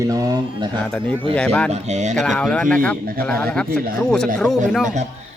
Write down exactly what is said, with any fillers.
พี่น้องนะครับตอนนี้ผู้ใหญ่บ้านกล่าวแล้วนะครับกล่าวแล้วครับสักครู่สักครู่พี่น้อง